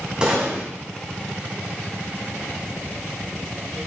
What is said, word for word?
(no speech)